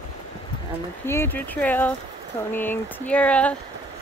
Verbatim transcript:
On the Piedra Trail, ponying Tierra.